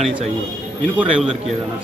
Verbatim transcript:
चाहिए, इनको रेगुलर किया जाना चाहिए।